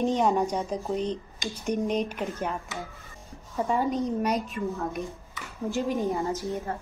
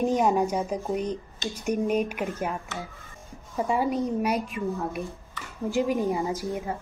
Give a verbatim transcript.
नहीं आना चाहता, कोई कुछ दिन लेट करके आता है। पता नहीं मैं क्यों आ गई, मुझे भी नहीं आना चाहिए था।